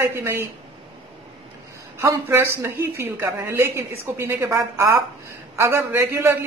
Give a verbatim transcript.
कि नहीं हम फ्रेश नहीं फील कर रहे हैं, लेकिन इसको पीने के बाद आप अगर रेगुलरली